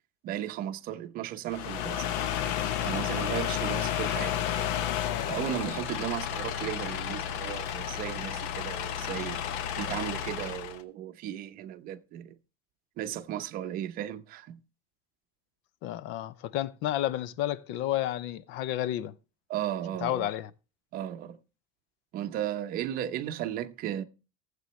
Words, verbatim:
بقى لي خمستاشر اتناشر سنة في المدرسة. أنا مثلا ما غيرتش المدرسة طول حياتي. أول لما دخلت الجامعة استغربت جدا من الناس، اللي هو إزاي الناس دي كده، وإزاي بيتعاملوا كده، وهو في إيه هنا بجد، لسه في مصر ولا إيه، فاهم؟ ف- اه فكانت نقلة بالنسبة لك، اللي هو يعني حاجة غريبة آه مش متعود آه عليها. آه آه. وأنت إيه اللي إيه اللي خلاك